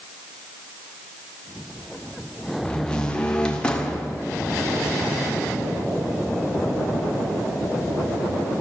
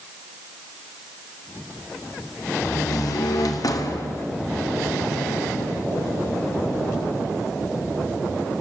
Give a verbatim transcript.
(no speech)